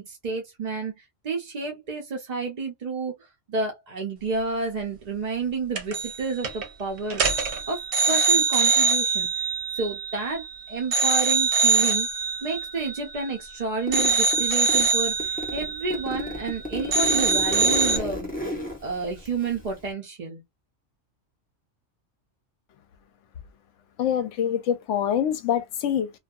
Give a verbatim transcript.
statesmen. They shaped their society through the ideas and reminding the visitors of the power of personal contribution. So that empowering feeling makes the Egypt an extraordinary destination for everyone and anyone who values the uh, human potential. I agree with your points, but see,